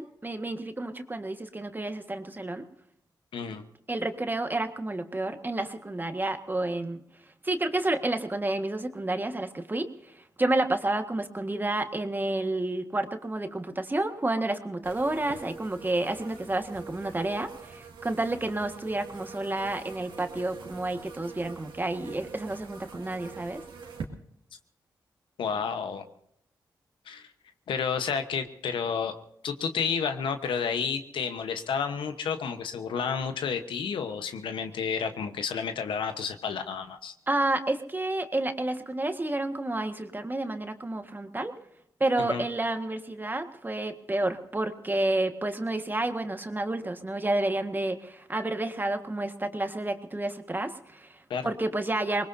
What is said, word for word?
me, me identifico mucho cuando dices que no querías estar en tu salón. Mm. El recreo era como lo peor en la secundaria o en... Sí, creo que eso en la secundaria, en mis dos secundarias a las que fui, yo me la pasaba como escondida en el cuarto como de computación, jugando a las computadoras, ahí como que haciendo que estaba haciendo como una tarea, con tal de que no estuviera como sola en el patio, como ahí que todos vieran como que ahí, esa no se junta con nadie, ¿sabes? Wow. Pero, o sea, que, pero tú, tú te ibas, ¿no? Pero de ahí te molestaban mucho, como que se burlaban mucho de ti, o simplemente era como que solamente hablaban a tus espaldas nada más. Ah, es que en la, en la secundaria sí llegaron como a insultarme de manera como frontal, pero en Ujú. la universidad fue peor, porque pues uno dice, ay, bueno, son adultos, ¿no? Ya deberían de haber dejado como esta clase de actitudes atrás, Claro. porque pues ya, ya